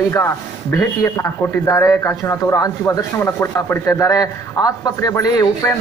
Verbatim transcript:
ಈಗ ಭೇಟಿಯನ್ನ ಕೊಟ್ಟಿದ್ದಾರೆ. ಕಾಶಿನಾಥ್ ಅವರು ಅಂತಿಮ ದರ್ಶನವನ್ನು ಕೂಡ ಪಡಿತಾ ಇದ್ದಾರೆ. ಆಸ್ಪತ್ರೆ ಬಳಿ ಉಪೇಂದ್ರ